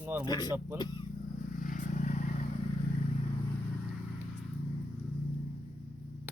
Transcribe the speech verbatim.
normal सापण